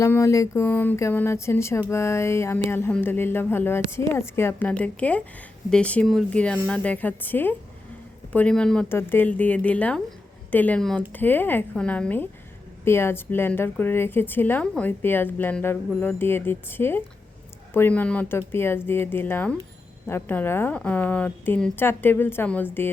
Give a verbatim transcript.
আসসালামু আলাইকুম, কেমন আছেন সবাই? আমি আলহামদুলিল্লাহ ভালো আছি। আজকে আপনাদেরকে দেশি মুরগি রান্না দেখাচ্ছি। পরিমাণ মতো তেল দিয়ে দিলাম। তেলের মধ্যে এখন আমি পেঁয়াজ ব্লেন্ডার করে রেখেছিলাম, ওই পেঁয়াজ ব্লেন্ডারগুলো দিয়ে দিচ্ছি। পরিমাণ মতো পেঁয়াজ দিয়ে দিলাম। আপনারা তিন চার টেবিল চামচ দিয়ে